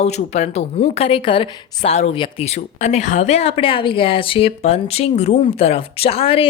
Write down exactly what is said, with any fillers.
છું, પરંતુ હું ખરેખર સારો વ્યક્તિ છું. અને હવે આપણે આવી ગયા છીએ પંચિંગ રૂમ તરફ. ચારે